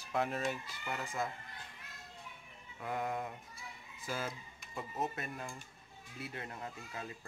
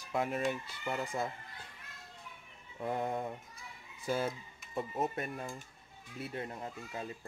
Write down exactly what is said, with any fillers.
spanner wrench para sa uh, sa pag-open ng bleeder ng ating caliper.